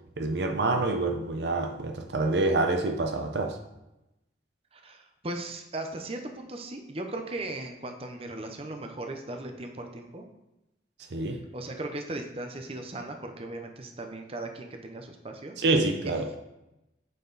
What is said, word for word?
es mi hermano y bueno, voy a, voy a tratar de dejar ese pasado atrás. Pues hasta cierto punto sí. Yo creo que en cuanto a mi relación, lo mejor es darle tiempo al tiempo. Sí, O sea, creo que esta distancia ha sido sana porque obviamente está bien cada quien que tenga su espacio. sí, sí, claro.